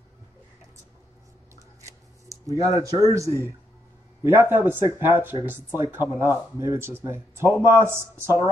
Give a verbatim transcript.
We got a jersey. We have to have a sick patch here because it's like coming up. Maybe it's just me. Tomas Sotomayor.